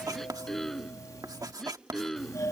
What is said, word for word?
(no speech)